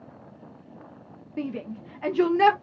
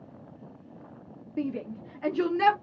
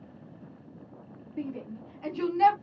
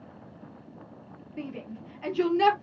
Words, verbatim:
Thieving, and you'll never...